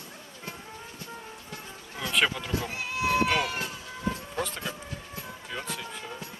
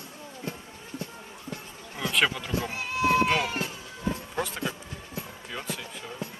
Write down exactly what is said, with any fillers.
Вообще по-другому. Ну, просто как пьется и все.